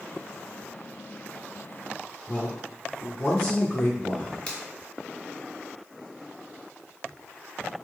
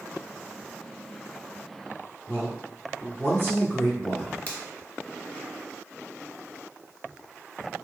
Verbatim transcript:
Well, once in a great while,